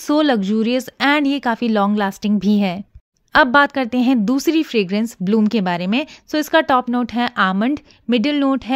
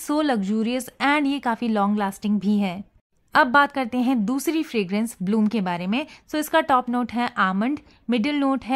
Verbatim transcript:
So luxurious and ये काफ़ी long lasting भी है। अब बात करते हैं दूसरी फ्रेग्रेंस ब्लूम के बारे में। सो so, इसका टॉप नोट है आमंड, मिडिल नोट है